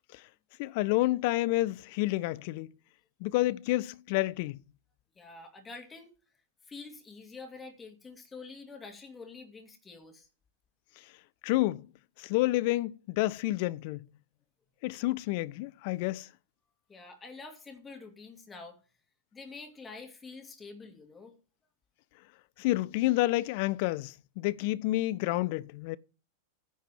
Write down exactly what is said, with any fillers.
See, alone time is healing actually because it gives clarity. Yeah, adulting feels easier when I take things slowly. You know, rushing only brings chaos. True, slow living does feel gentle. It suits me, I gu- I guess. Yeah, I love simple routines now. They make life feel stable, you know. See, routines are like anchors, they keep me grounded, right?